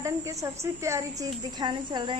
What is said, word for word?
Garden की सबसे प्यारी चीज दिखाने चल रहे हैं।